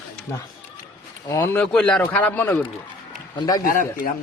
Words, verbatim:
না অন্য কইলে আরো খারাপ মনে করবো।